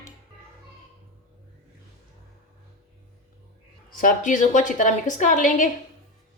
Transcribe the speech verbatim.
सब चीज़ों को अच्छी तरह मिक्स कर लेंगे।